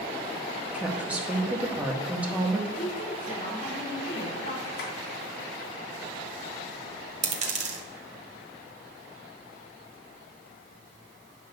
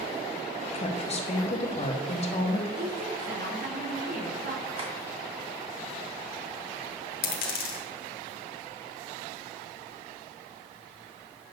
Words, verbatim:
That was from the department already.